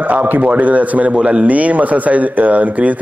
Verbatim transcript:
आपकी बॉडी का, जैसे मैंने बोला, लीन मसल साइज इंक्रीज